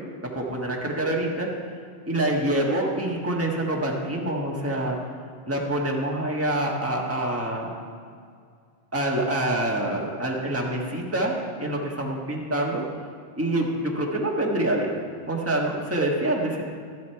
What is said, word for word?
la puedo poner a cargar ahorita y la llevo y con esa nos batimos, o sea, la ponemos ahí a, a, a, al- a- al- en la mesita en lo que estamos pintando y yo creo que nos vendría bien. O sea, no, se defiende, sí.